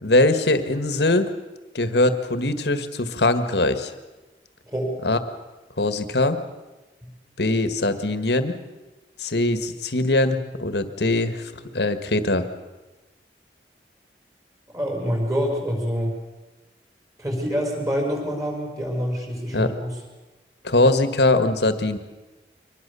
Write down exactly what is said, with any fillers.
Welche Insel gehört politisch zu Frankreich? Oh, A. Korsika, B. Sardinien, C. Sizilien oder D. Fr- äh, Kreta? oh mein Gott, also kann ich die ersten beiden nochmal haben? Die anderen schließe ich schon Ja. aus. Korsika und Sardinien.